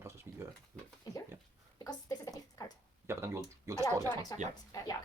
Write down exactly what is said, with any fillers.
Rasmus, me uh, look. Here? Yeah. Because this is the fifth card. Yeah, but then you'll you'll just oh, yeah, draw, draw an extra yeah. card. Uh, yeah.